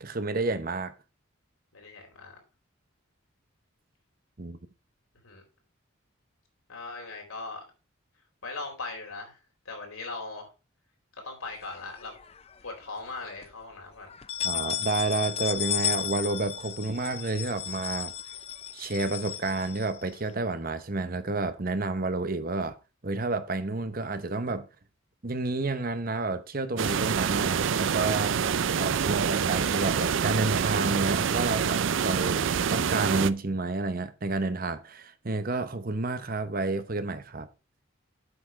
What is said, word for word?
ก็คือไม่ได้ใหญ่มาก ไม่ได้ใหญ่มากอืมอือฮึก็ยังไงก็ไว้ลองไปดูนะแต่วันนี้เราก็ต้องไปก่อนละเราปวดท้องมากเลยเข้าห้องน้ำก่อนอ่าได้ได้แต่แบบยังไงอะวาโลแบบขอบคุณมากๆเลยที่แบบมาแชร์ประสบการณ์ที่แบบไปเที่ยวไต้หวันมาใช่ไหมแล้วก็แบบแนะนำวาโลอีกว่าแบบเฮ้ยถ้าแบบไปนู่นก็อาจจะต้องแบบอย่างนี้อย่างนั้นนะแบบเที่ยวตรงนี้ตรงนั้นนะแล้วก็แบบเรื่องการที่แบบการเดินทางเนี่ยว่าเราแบบเราต้องการมันจริงๆไหมอะไรเงี้ยในการเดินทางยังไงก็ขอบคุณมากครับไว้คุยกันใหม่ครับ